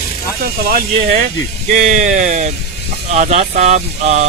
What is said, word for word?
अच्छा, सवाल ये है कि आजाद साहब